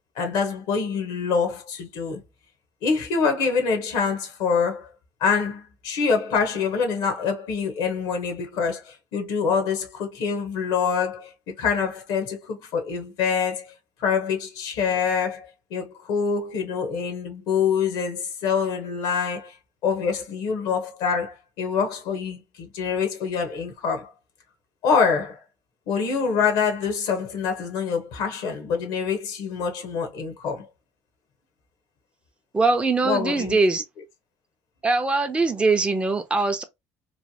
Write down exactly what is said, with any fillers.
and that's what you love to do. If you were given a chance for, and through your passion, your passion is not helping you earn money because you do all this cooking vlog, you kind of tend to cook for events, private chef, you cook, you know, in booths and sell online. Obviously, you love that. It works for you, it generates for you an income. Or would you rather do something that is not your passion but generates you much more income? Well, you know, What would these you days, uh, well, these days, you know, I was